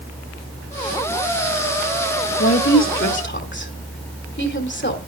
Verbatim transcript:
What are these dress talks? He himself